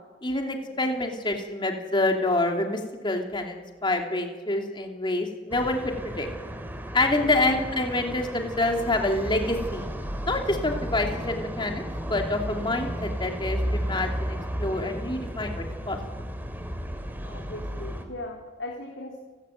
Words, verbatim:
Even experiments that seem absurd or whimsical can inspire breakthroughs in ways no one could predict. And in the end, inventors themselves have a legacy, not just of devices and mechanics, but of a mindset that dares to imagine, explore, and redefine what's possible. Yeah, as we can